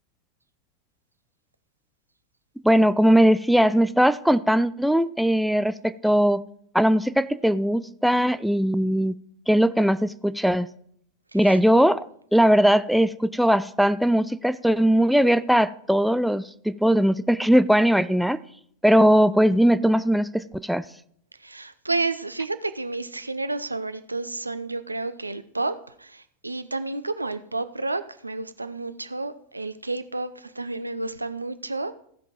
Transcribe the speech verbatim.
Bueno, como me decías, me estabas contando eh, respecto a la música que te gusta y qué es lo que más escuchas. Mira, yo la verdad escucho bastante música, estoy muy abierta a todos los tipos de música que se puedan imaginar, pero pues dime tú más o menos qué escuchas. Pues fíjate que mis géneros favoritos son yo creo que el pop y también como el pop rock me gusta mucho, el K-pop también me gusta mucho